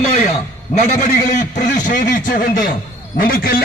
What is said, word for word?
നടപടികളിൽ പ്രതിഷേധിച്ചുകൊണ്ട് നമുക്കെല്ലാം